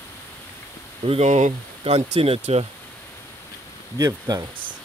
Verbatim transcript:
we're going to continue to give thanks.